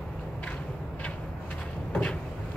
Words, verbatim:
(no speech)